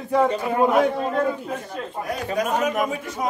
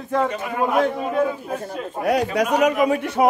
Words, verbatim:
national committee